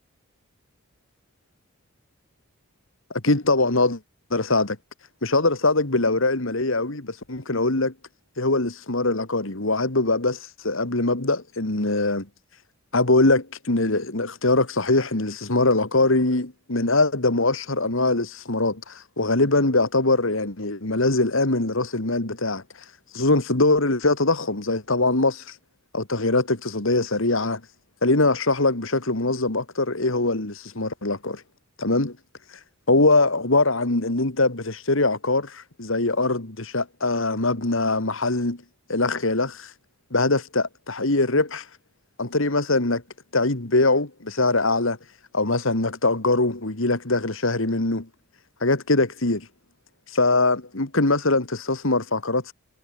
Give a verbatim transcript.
اكيد طبعا اقدر اساعدك. مش هقدر اساعدك بالاوراق الماليه قوي، بس ممكن اقول لك ايه هو الاستثمار العقاري. وحابب بقى بس قبل ما ابدا ان حابب اقول لك ان إن اختيارك صحيح، ان الاستثمار العقاري من اقدم واشهر انواع الاستثمارات، وغالبا بيعتبر يعني الملاذ الامن لراس المال بتاعك، خصوصا في الدول اللي فيها تضخم زي طبعا مصر، او تغييرات اقتصاديه سريعه. خليني اشرح لك بشكل منظم اكتر ايه هو الاستثمار العقاري. تمام. هو عبارة عن إن أنت بتشتري عقار زي أرض، شقة، مبنى، محل، إلخ إلخ، بهدف ت- تحقيق الربح، عن طريق مثلا إنك تعيد بيعه بسعر أعلى، أو مثلا إنك تأجره ويجيلك دخل شهري منه. حاجات كده كتير. فممكن مثلا تستثمر في عقارات